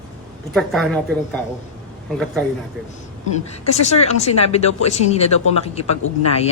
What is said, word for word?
protektahan natin ang tao hanggat kaya natin. Mm. Kasi sir, ang sinabi daw po is hindi na daw po makikipag-ugnayan